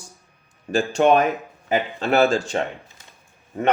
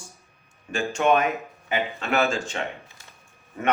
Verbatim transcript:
the toy at another child.